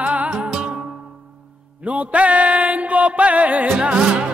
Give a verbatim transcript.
No tengo pena.